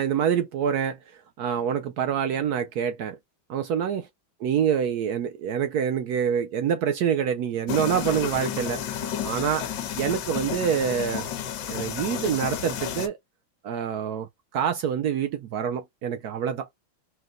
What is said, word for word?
இந்த மாதிரி போறேன். அ உனக்கு பரவாயில்லையான்னு நான் கேட்டேன். அவங்க சொன்னாங்க, "நீங்க என எனக்கு எனக்கு எந்த பிரச்சனையும் கிடையாது. நீங்க என்ன வேணா பண்ணுங்க வாழ்க்கையில. ஆனா எனக்கு வந்து அ வீடு நடத்துறதுக்கு அ காசு வந்து வீட்டுக்கு வரணும். எனக்கு அவ்வளதான்."